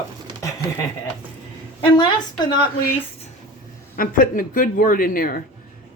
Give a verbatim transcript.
And last but not least, I'm putting a good word in there.